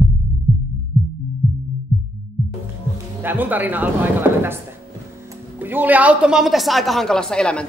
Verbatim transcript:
Tää mun tarina alkoi aika lailla tästä. Kun Julia auttoi mua mun tässä aika hankalassa elämäntilanteessa.